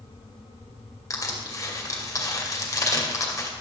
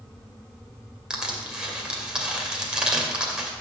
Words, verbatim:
(no speech)